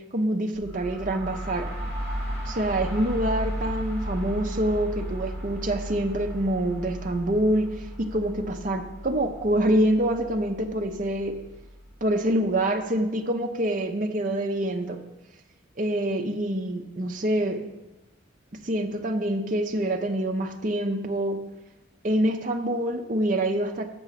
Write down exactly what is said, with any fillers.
como disfrutar el Gran Bazar. O sea, es un lugar tan famoso que tú escuchas siempre como de Estambul y como que pasar como corriendo básicamente por ese, por ese lugar, sentí como que me quedó debiendo. Eh, y no sé, siento también que si hubiera tenido más tiempo en Estambul, hubiera ido hasta